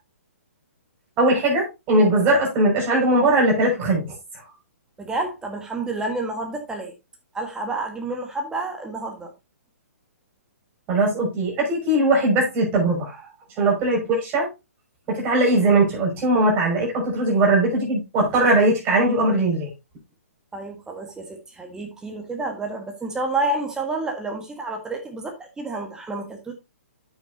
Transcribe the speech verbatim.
اول حاجه ان الجزار اصلا ما يبقاش عنده من بره الا ثلاث وخميس. بجد؟ طب الحمد لله ان النهارده التلات، الحق بقى اجيب منه حبه النهارده. خلاص اوكي، ادي كيلو واحد بس للتجربه، عشان لو طلعت وحشه ما تتعلقيش زي ما انت قلتي وماما تعلقك او تطردك بره البيت وتيجي واضطر ابيتك عندي وامر لله. طيب خلاص يا ستي، هجيب كيلو كده اجرب، بس ان شاء الله يعني ان شاء الله لو مشيت على طريقتك بالظبط اكيد هنجح. انا ما اكلتوش